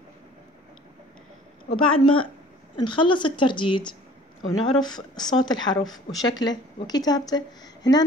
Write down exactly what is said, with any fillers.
وبعد ما نخلص الترديد ونعرف صوت الحرف وشكله وكتابته، هنا